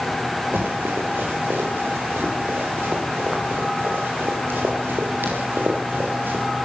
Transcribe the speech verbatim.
(no speech)